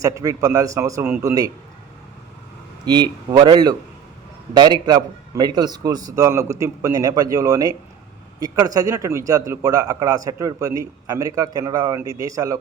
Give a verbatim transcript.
Certificate పొందాల్సిన అవసరం ఉంటుంది. ఈ world director of medical schools ద్వారా గుర్తింపు పొందిన నేపథ్యంలోనే ఇక్కడ చదివినటువంటి విద్యార్థులు కూడా అక్కడ సర్టిఫికేట్ పొంది అమెరికా, కెనడా వంటి దేశాల్లో